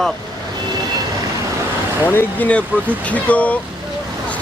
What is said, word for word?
অনেক দিনে প্রতীক্ষিত